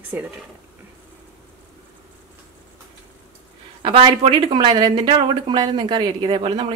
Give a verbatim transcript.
Mix ചെയ്തിട്ടുണ്ട്. അപ്പോൾ അരിപ്പൊടി എടുക്കുമ്പോഴായിരുന്നു എന്തിൻ്റെ അളവ് എടുക്കുമ്പോഴായിരുന്നു നിങ്ങൾക്ക് അറിയായിരിക്കും. ഇതേപോലെ നമ്മൾ